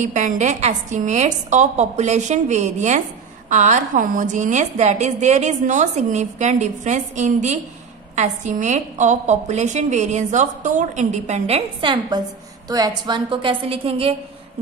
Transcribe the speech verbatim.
Independent estimates of population variance are homogeneous, that is there is no significant difference in the estimate of population variance of two independent samples. तो H one को कैसे लिखेंगे?